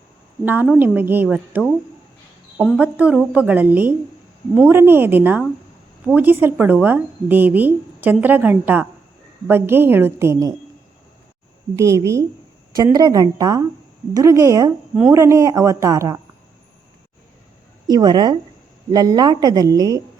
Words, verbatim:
ನಾನು ನಿಮಗೆ ಇವತ್ತು ಒಂಬತ್ತು ರೂಪಗಳಲ್ಲಿ ಮೂರನೆಯ ದಿನ ಪೂಜಿಸಲ್ಪಡುವ ದೇವಿ ಚಂದ್ರಘಂಟ ಬಗ್ಗೆ ಹೇಳುತ್ತೇನೆ. ದೇವಿ ಚಂದ್ರಘಂಟ ದುರ್ಗೆಯ ಮೂರನೆಯ ಅವತಾರ. ಇವರ ಲಲ್ಲಾಟದಲ್ಲಿ